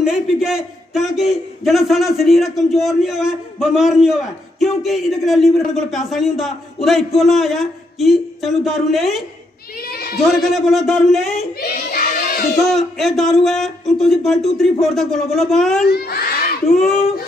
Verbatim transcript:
नहीं पिगे ताकि जरा सारा शरीर कमजोर नहीं होवे, बीमार नहीं होवे, क्योंकि ये लीवर को पैसा नहीं होता, वह इको इलाज है कि चलो दारू नहीं, जोर कने बोलो दारू नहीं। देखो ये दारू है, तुम वन टू थ्री फोर तक बोलो, बोलो वन टू